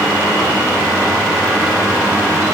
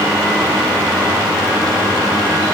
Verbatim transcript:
(no speech)